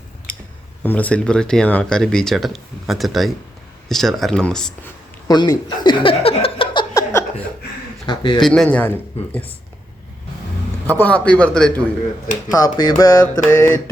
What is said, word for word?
നമ്മളെ സെലിബ്രേറ്റ് ചെയ്യാൻ ആൾക്കാർ ബീച്ചേട്ടൻ, അച്ചട്ടായി, മിസ്റ്റർ അരുണമസ്, ഉണ്ണി, പിന്നെ ഞാനും. യെസ്. അപ്പോൾ happy birthday to you. Happy birthday